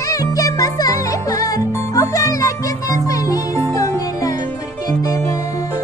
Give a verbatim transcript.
¿Qué pasa, Alejandro? Ojalá que seas feliz con el amor que te da.